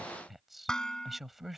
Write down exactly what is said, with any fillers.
pets. I shall first